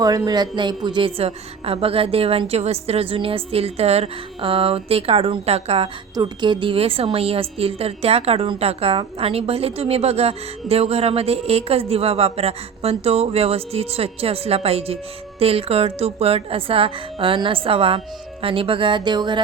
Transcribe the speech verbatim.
फळ मिळत नाही पूजेचं। बघा देवांचे वस्त्र जुने असतील तर ते काढून टाका, तुटके दिवे समयी असतील तर त्या काढून टाका आणि भले तुम्ही बघा देवघरामध्ये एकच दिवा वापरा पण तो व्यवस्थित स्वच्छ असला पाहिजे, तेलकट तुपट असा नसावा। आणि बघा देवघरात